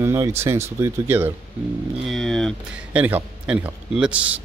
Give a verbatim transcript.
No, it's saying to do it together. Yeah. Anyhow, anyhow, let's